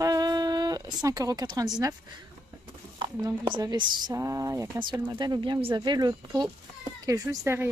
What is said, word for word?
euh, cinq euros quatre-vingt-dix-neuf. Donc vous avez ça, il n'y a qu'un seul modèle, ou bien vous avez le pot qui est juste derrière.